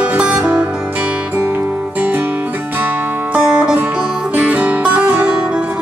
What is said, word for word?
(no speech)